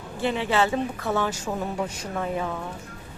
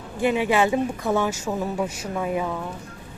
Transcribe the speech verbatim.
Gene geldim bu kalan şonun başına ya.